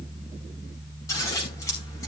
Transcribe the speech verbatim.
(no speech)